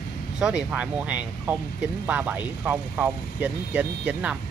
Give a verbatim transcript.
Số điện thoại mua hàng không chín ba bảy không không chín chín chín năm.